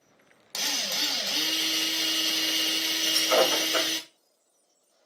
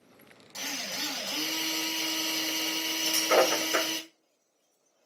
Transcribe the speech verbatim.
(no speech)